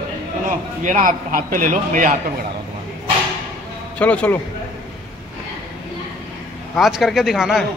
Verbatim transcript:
सुनो ये ना हाथ हाथ पे ले लो, मैं ये हाथ पे पकड़ा रहा हूँ तुम्हारा। चलो चलो आज करके दिखाना है।